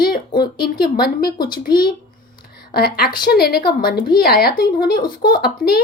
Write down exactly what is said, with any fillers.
इनके मन में कुछ भी एक्शन लेने का मन भी आया तो इन्होंने उसको अपने